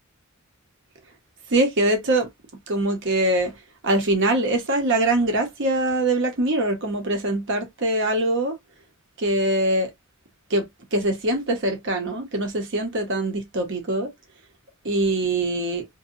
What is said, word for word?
Sí, es que de hecho, como que al final esa es la gran gracia de Black Mirror, como presentarte algo que, que, que se siente cercano, que no se siente tan distópico y,